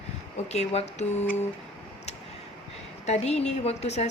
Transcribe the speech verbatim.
Okey, waktu tadi ni waktu saya